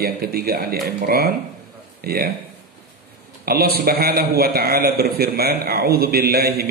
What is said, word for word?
Yang ketiga Ali Imran, ya. Allah Subhanahu wa taala berfirman, a'udzubillahi